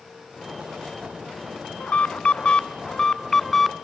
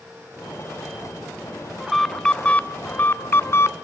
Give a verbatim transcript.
(no speech)